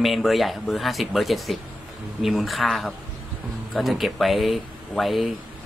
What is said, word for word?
เมนเบอร์ใหญ่ครับเบอร์ห้าสิบเบอร์เจ็ดสิบมีมูลค่าครับก็จะเก็บไว้ไว้